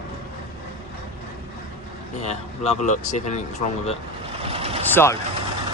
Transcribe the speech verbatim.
Yeah, we'll have a look, see if anything's wrong with it. So,